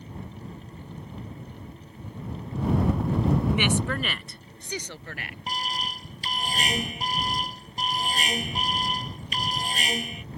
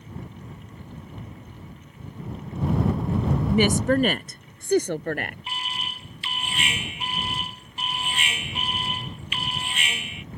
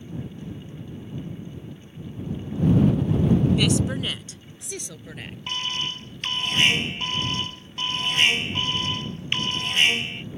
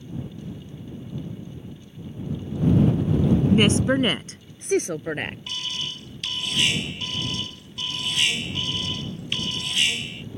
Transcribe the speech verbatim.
Miss Burnett, Cecil Burnett.